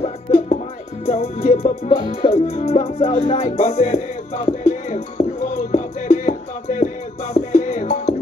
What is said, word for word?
Rock the mic, don't give a fuck, cause bounce all night. Bounce that ass, bounce that ass. You hoes bounce that ass, bounce that ass, bounce that ass.